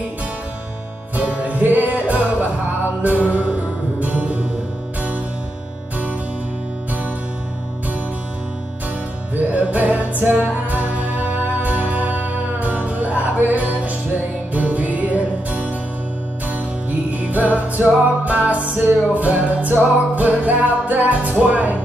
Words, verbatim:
from the head of a holler. There have been times I've been ashamed of it, even taught myself how to talk without that twang.